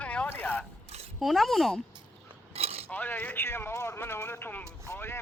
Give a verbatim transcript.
Olha. Onam onam. Olha, eu tinha mal, mas não, não, tu, olha,